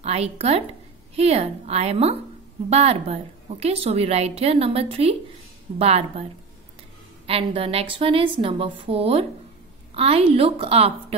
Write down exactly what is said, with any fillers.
I cut hair. I am a barber. Okay, so we write here number three, barber. And the next one is number four, I look after